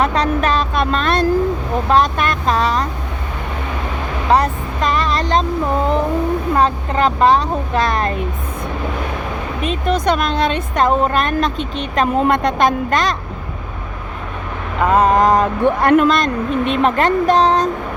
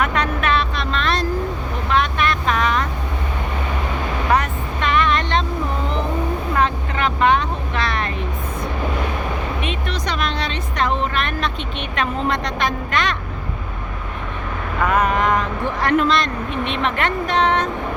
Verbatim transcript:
Matanda ka man o bata ka, basta alam mong magtrabaho guys. Dito sa mga restaurant makikita mo matatanda. Uh, ano man, hindi maganda,